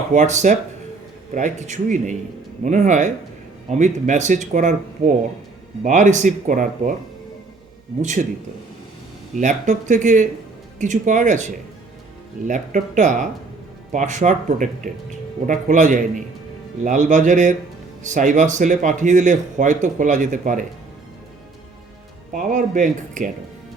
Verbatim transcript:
WhatsApp প্রায় কিছুই নেই। মনে হয় অমিত মেসেজ করার পর বা রিসিভ করার পর মুছে দিত। ল্যাপটপ থেকে কিছু পাওয়া গেছে? ল্যাপটপটা পাসওয়ার্ড প্রোটেক্টেড, ওটা খোলা যায়নি। লালবাজারের সাইবার সেলে পাঠিয়ে দিলে হয়তো খোলা যেতে পারে। পাওয়ার ব্যাংক কেন?